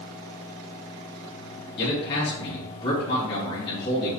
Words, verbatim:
Yet it passed me, gripped Montgomery, and holding